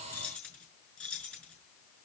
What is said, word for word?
(no speech)